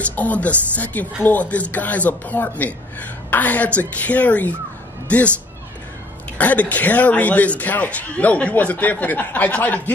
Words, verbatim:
It's on the second floor of this guy's apartment. I had to carry this. I had to carry this couch. No, you wasn't there for this. I tried to get